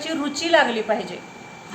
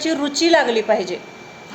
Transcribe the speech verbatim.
ची रुची लागली पाहिजे.